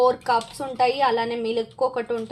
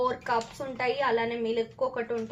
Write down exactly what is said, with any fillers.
Four cups ఉంటాయి, అలానే milk ఒకటి ఉంటుంది.